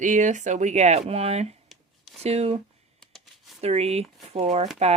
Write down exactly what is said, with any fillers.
is. So we got one, two, three, four, five.